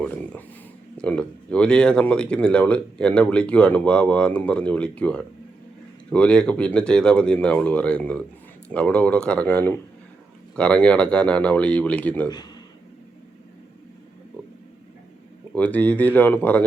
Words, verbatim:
വരുന്നത് ഉണ്ട്. ജോലി ചെയ്യാൻ സമ്മതിക്കുന്നില്ല അവൾ. എന്നെ വിളിക്കുവാണ്, വാ വാ എന്നും പറഞ്ഞ് വിളിക്കുവാണ്. ജോലിയൊക്കെ പിന്നെ ചെയ്താൽ മതി എന്നാണ് അവൾ പറയുന്നത്. അവിടെ ഇവിടെ കറങ്ങാനും കറങ്ങി നടക്കാനാണ് അവൾ ഈ വിളിക്കുന്നത്. ഒരു രീതിയിൽ അവൾ പറഞ്ഞു